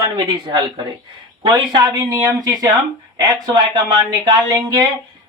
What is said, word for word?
विधि से हल करें। कोई सा भी नियम सी से हम एक्स वाई का मान निकाल लेंगे।